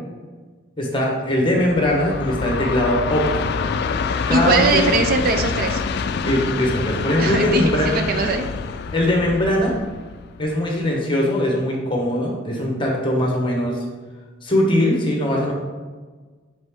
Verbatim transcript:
Está el de membrana y está el teclado óptico. ¿Y cuál es la diferencia entre esos tres? Sí, listo, pues, por ejemplo, el de membrana es muy silencioso, es muy cómodo, es un tacto más o menos sutil, ¿sí? No vas a